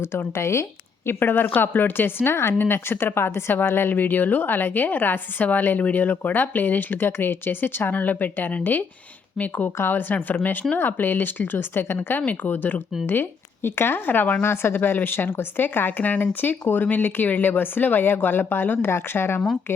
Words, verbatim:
అవుతుంటాయి. ఇప్పటి వరకు అప్లోడ్ చేసిన అన్ని నక్షత్ర పాద శివాలయాల వీడియోలు అలాగే రాశి శివాలయాల వీడియోలు కూడా ప్లేలిస్టులుగా క్రియేట్ చేసి ఛానల్లో పెట్టానండి. మీకు కావాల్సిన ఇన్ఫర్మేషన్ ఆ ప్లేలిస్టులు చూస్తే కనుక మీకు దొరుకుతుంది. ఇక రవాణా సదుపాయాల విషయానికి వస్తే కాకినాడ నుంచి కోరుమిల్లికి వెళ్లే బస్సులు వయా గొల్లపాలెం, ద్రాక్షారామం,